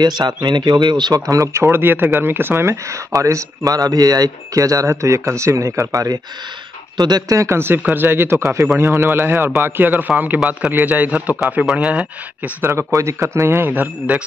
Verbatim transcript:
ये सात महीने की हो गई। उस वक्त हम लोग छोड़ दिए थे गर्मी के समय में, और इस बार अभी एआई किया जा रहा है तो ये कंसीव नहीं कर पा रही है। तो देखते हैं, कंसीव कर जाएगी तो काफ़ी बढ़िया होने वाला है। और बाकी अगर फार्म की बात कर लिया जाए इधर तो काफ़ी बढ़िया है, किसी तरह का कोई दिक्कत नहीं है। इधर देख